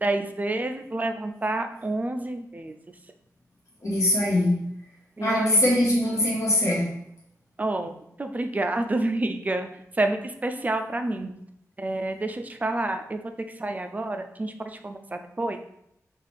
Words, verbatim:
dez vezes, levantar onze vezes. Isso aí. Ah, que feliz de mim sem você. Oh, muito obrigada, amiga. Isso é muito especial para mim. É, deixa eu te falar, eu vou ter que sair agora. A gente pode conversar depois?